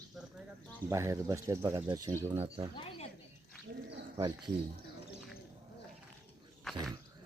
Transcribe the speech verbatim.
बाहेर बसल्यात बघा दर्शन घेऊन. आता पालखी